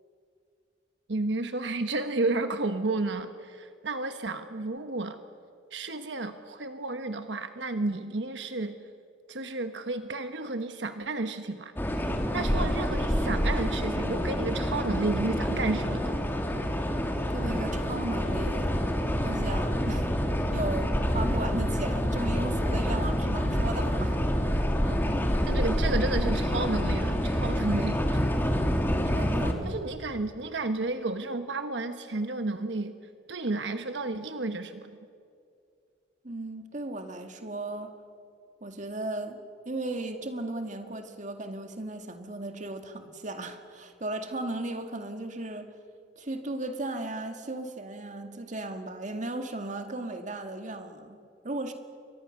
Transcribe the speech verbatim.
你别说，还真的有点儿恐怖呢。那我想，如果世界会末日的话，那你一定是就是可以干任何你想干的事情嘛。那说到任何你想干的事情，我给你个超能力，你会想干什么呢？给我一个超能力，我想有花不完的钱，这么一个词在要是能说的。那这个这个真的是超能力了，超能力。但是你感你感觉有这种花不完钱这个能力，对你来说到底意味着什么呢？嗯，对我来说，我觉得，因为这么多年过去，我感觉我现在想做的只有躺下。有了超能力，我可能就是去度个假呀、休闲呀，就这样吧，也没有什么更伟大的愿望。如果是